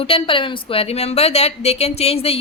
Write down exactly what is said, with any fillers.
Newton per mm square. Remember that they can change the